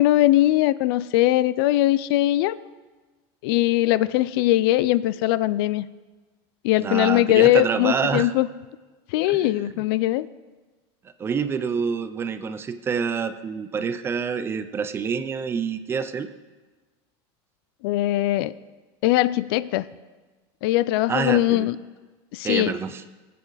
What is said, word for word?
no venía a conocer y todo, y yo dije: "Ya". Y la cuestión es que llegué y empezó la pandemia. Y al final Ah, me te quedaste quedé mucho atrapada. tiempo. Sí, y después me quedé. Oye, pero bueno, y conociste a tu pareja, eh, brasileña, ¿y qué hace él? Eh, es arquitecta. Ella trabaja Ah, es arquitecto. con Ella, perdón. sí.